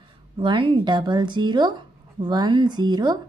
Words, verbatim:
one double zero one zero